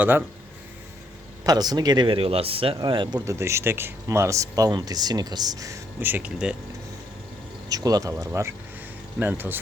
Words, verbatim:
parasını geri veriyorlar size. Evet, burada da işte Mars, Bounty, Snickers bu şekilde çikolatalar var. Mentos,